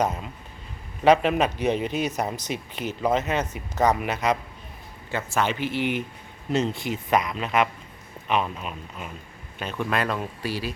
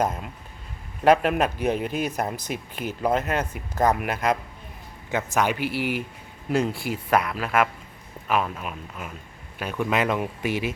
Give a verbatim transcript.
สามรับน้ำหนักเหยื่ออยู่ที่ สามสิบขีดหนึ่งร้อยห้าสิบ กรัมนะครับกับสาย พี อี หนึ่งขีดสามนะครับอ่อนอ่อนอ่อนไหนคุณไม้ลองตีดิ